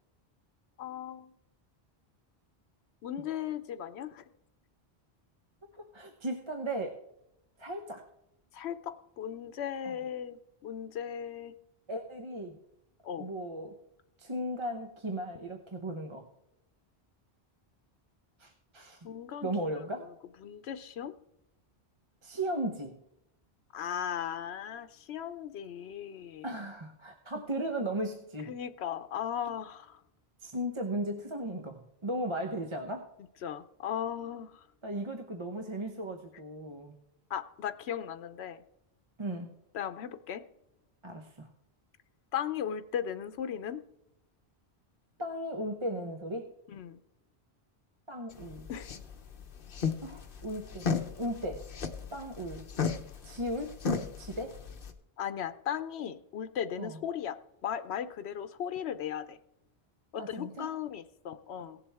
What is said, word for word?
아, 문제집 아니야? 비슷한데 살짝 살짝 어, 문제, 문제, 애들이 어, 뭐 중간 기말 이렇게 보는 거 중간 너무 기말은 어려운가? 모르고 문제 시험? 시험지 아, 시험지. 다 들으면 너무 쉽지. 그니까, 아, 진짜 문제 투성이인 거 너무 말 되지 않아? 진짜, 아, 나 이거 듣고 너무 재밌어가지고 아, 나 기억났는데, 응 내가 한번 해볼게. 알았어. 땅이 올 때 내는 소리는? 땅이 울 때 내는 소리? 음, 땅울 울 때, 울 때, 땅울 지울? 지대? 아니야, 땅이 울 때 내는 어. 소리야. 말, 말 그대로 소리를 내야 돼. 아, 어떤 진짜? 효과음이 있어. 어,